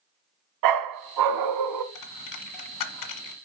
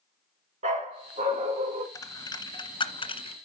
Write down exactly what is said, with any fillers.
(no speech)